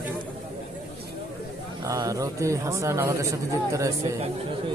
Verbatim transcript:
আর রতি হাসান আমাদের সাথে যুক্ত রয়েছে।